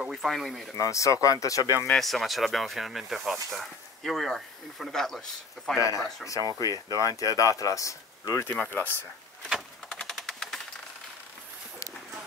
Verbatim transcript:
We finally made it. Non so quanto ci abbiamo messo, ma ce l'abbiamo finalmente fatta. Here we are, in front of Atlas, the final Bene, classroom. Siamo qui, davanti ad Atlas, l'ultima classe.